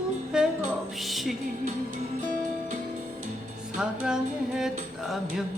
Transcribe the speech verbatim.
후회 없이 사랑했다면